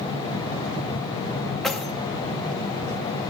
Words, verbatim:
(no speech)